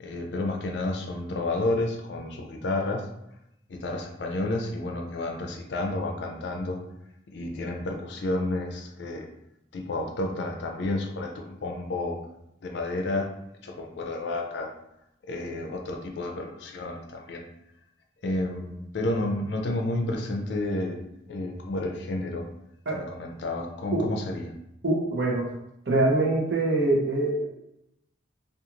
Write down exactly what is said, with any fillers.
eh, pero más que nada son trovadores con sus guitarras, guitarras españolas, y bueno, que van recitando, van cantando, y tienen percusiones eh, tipo autóctonas también, suponete un pombo de madera hecho con cuero de vaca, eh, otro tipo de percusiones también. Eh, pero no, no tengo muy presente eh, cómo era el género que me comentabas, cómo, cómo sería. Uh, bueno, realmente... Eh...